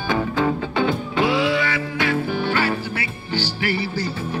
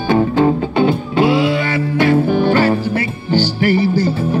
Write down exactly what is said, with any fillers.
Well, I'm not trying to make you stay, baby.